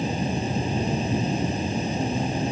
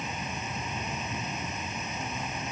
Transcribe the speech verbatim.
(no speech)